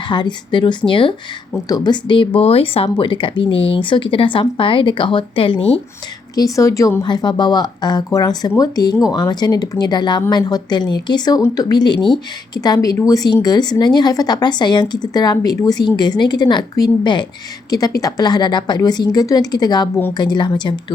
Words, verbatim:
hari seterusnya untuk birthday boy sambut dekat Pening. So kita dah sampai dekat hotel ni. Okay, so jom Haifah bawa uh, korang semua tengok uh, macam mana dia punya dalaman hotel ni. Okay, so untuk bilik ni kita ambil dua single. Sebenarnya Haifah tak perasan yang kita terambil dua single. Sebenarnya kita nak queen bed. Okay, tapi tak apalah, dah dapat dua single tu, nanti kita gabungkan je lah macam tu.